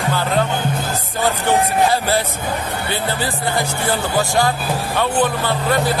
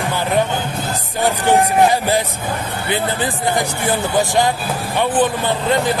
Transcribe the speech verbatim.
مرة صرف توزن حماس بأن مصر هيشتغل البشر أول مرة